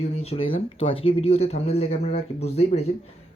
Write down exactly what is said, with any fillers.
Video নিয়ে চলে এলাম। তো আজকে ভিডিওতে থাম্বনেল দেখে আপনারা বুঝতেই পেরেছেন